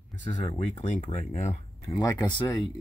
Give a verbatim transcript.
This is our weak link right now. And like I say,